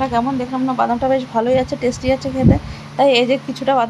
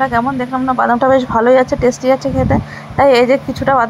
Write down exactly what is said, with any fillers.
কেমন দেখলাম না, বাদামটা বেশ ভালোই আছে, টেস্টি আছে খেতে। তাই এই যে কিছুটা বাদাম